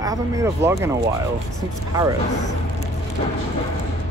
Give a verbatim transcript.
I haven't made a vlog in a while, since Paris.